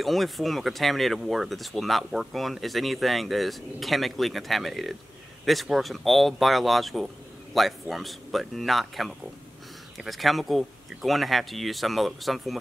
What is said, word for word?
The only form of contaminated water that this will not work on is anything that is chemically contaminated. This works on all biological life forms, but not chemical. If it's chemical, you're going to have to use some, some form of